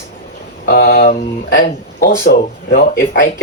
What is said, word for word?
Um, and also, you know, if I